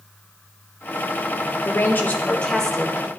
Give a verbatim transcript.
The Rangers protested,